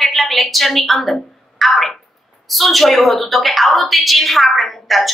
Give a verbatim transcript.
કેટલાક લેક્ચરની અંદર આપણે શું જોયું હતું તો કે આવૃત્તિ ચિહ્ન આપણે મૂકતા